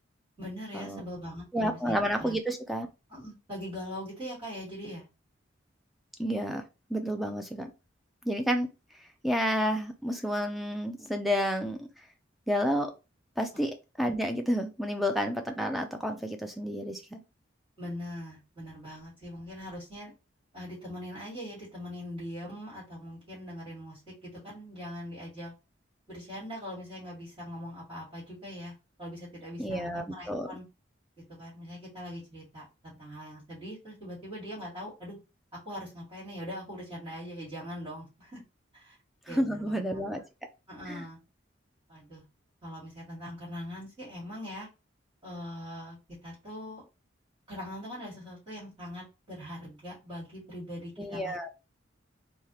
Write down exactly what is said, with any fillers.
Bener ya, Kalau sebel banget ya kalau misalnya pengalaman aku kita gitu sih, Kak. heeh, lagi galau gitu ya, Kak, ya, jadi ya? Iya, betul banget sih, Kak. Jadi kan, ya meskipun sedang galau, pasti ada gitu menimbulkan pertengkaran atau konflik itu sendiri sih, Kak. Bener, bener banget sih, mungkin harusnya, eee, ditemenin aja ya, ditemenin diem atau mungkin dengerin musik gitu kan, jangan diajak bercanda kalau misalnya nggak bisa ngomong apa-apa juga ya, kalau bisa tidak bisa Iya, apa, merespon betul. gitu kan. Misalnya kita lagi cerita tentang hal yang sedih, terus tiba-tiba dia nggak tahu, "Aduh, aku harus ngapain nih? Ya udah aku bercanda aja." Ya jangan dong, kayak gitu. Bener banget sih, Kak. Heeh. Waduh, kalau misalnya tentang kenangan sih emang ya, eee, kita tuh kenangan itu kan adalah sesuatu yang sangat berharga bagi pribadi kita Iya. mas